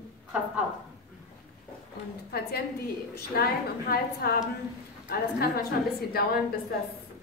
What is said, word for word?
cough out. Und Patienten, die Schleim im Hals haben, das kann manchmal ein bisschen dauern, bis das